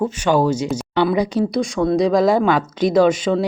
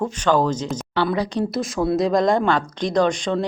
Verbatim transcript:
খুব সহজে। আমরা কিন্তু সন্ধেবেলায় মাতৃদর্শনে